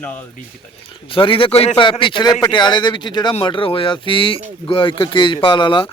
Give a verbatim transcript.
ਨਾਲ ਡੀਲ ਕੀਤਾ ਜਾਏ। ਸਰ ਇਹਦੇ ਕੋਈ ਪਿਛਲੇ ਪਟਿਆਲੇ ਦੇ ਵਿੱਚ ਜਿਹੜਾ ਮਰਡਰ ਹੋਇਆ ਸੀ ਇੱਕ ਕੇਜਪਾਲ ਵਾਲਾ,